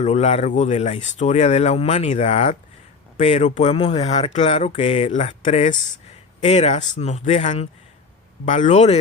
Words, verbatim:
a lo largo de la historia de la humanidad, pero podemos dejar claro que las tres eras nos dejan valores